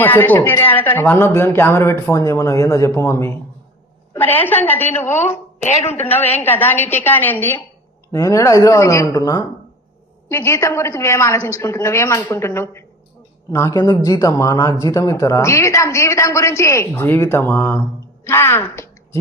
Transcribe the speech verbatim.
చెప్పు అవన్నీ వద్దు కానీ కెమెరా పెట్టి ఫోన్ చేయమన్నావు ఏందో చెప్పు మమ్మీ. మరి ఏం సంగతి నువ్వు ఏడుంటున్నావు ఏం కదా నీ టికానేంది? నేను ఏడు హైదరాబాద్ ఉంటున్నా. నీ జీతం గురించి నువ్వేం ఆలోచించుకుంటున్నావు ఏమనుకుంటున్నావు? నాకెందుకు జీతమ్మా? నాకు జీతం ఇస్తారా? జీవితం జీవితం గురించి. జీవితమా?